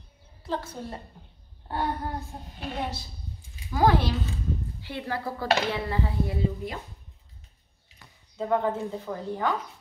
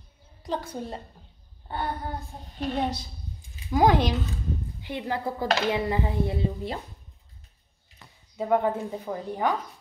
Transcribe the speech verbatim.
طلقت ولا اها صافي باش. المهم حيدنا كوكوط ديالنا، ها هي اللوبيا. دابا غادي نضيفو عليها